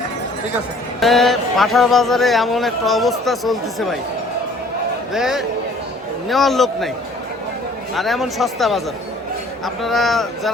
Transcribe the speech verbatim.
ঠিক আছে। পাঠার বাজারে এমন একটা অবস্থা চলতেছে ভাই যে নেওয়ার লোক নাই, আর এমন সস্তা বাজার। আপনারা যারা